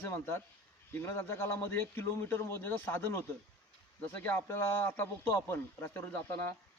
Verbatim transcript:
म्हणतात. इंग्रजांच्या काळामध्ये एक किलोमीटर मोजण्याचं साधन होतं. जसं की आपल्याला आता बघतो आपण रस्त्यावर जाताना